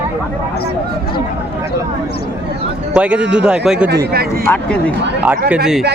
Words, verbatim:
কয় কেজি দুধ হয়? কয় কেজি? আট কেজি। আট কেজি।